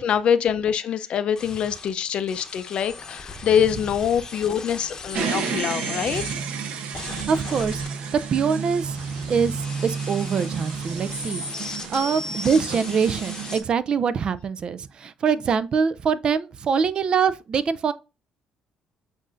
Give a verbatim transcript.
Nowadays generation is everything less digitalistic, like there is no pureness uh, of love, right? Of course, the pureness is is over, Jhansi. Like, see, uh, this generation, exactly what happens is, for example, for them, falling in love, they can fall